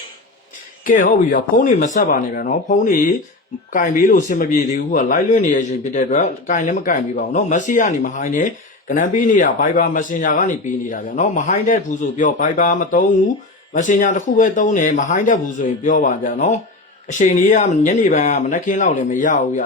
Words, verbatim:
ကဲဟုတ်ပြီဗျာဖုန်းတွေမဆက်ပါနဲ့ဗျာနော်ဖုန်းတွေကင်ပြီးလို့စင်မပြေသေးဘူးကလိုက်လွင့်နေရခြင်းဖြစ်တဲ့အတွက်ကင်လည်းမကင်ပြီးပါဘူးနော် message ကနေမဟိုင်းနဲ့ကနန်းပေးနေတာ Viber Messenger ကနေပေးနေတာဗျာနော်မဟိုင်းတဲ့ဘူးဆိုပြော Viber မသုံးဘူး Messenger တစ်ခုပဲသုံးတယ်မဟိုင်းတဲ့ဘူးဆိုရင်ပြောပါဗျာနော်အချိန်လေးကညနေပိုင်းကမနက်ခင်းလောက်လည်းမရဘူးဗျ